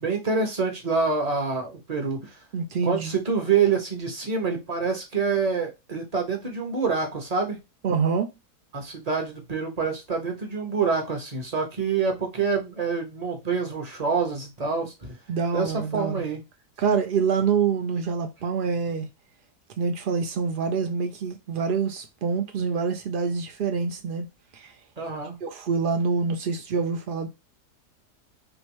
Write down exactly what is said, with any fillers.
Bem interessante lá a- o Peru. Quando se Entendi. tu vê ele assim de cima, ele parece que é, ele tá dentro de um buraco, sabe? Aham. A cidade do Peru parece que tá dentro de um buraco assim, só que é porque é, é montanhas rochosas e tal, Da dessa hora, da forma hora. aí. Cara, e lá no, no Jalapão é, que nem eu te falei, são várias, meio que vários pontos em várias cidades diferentes, né? Aham. Eu fui lá no, não sei se tu já ouviu falar,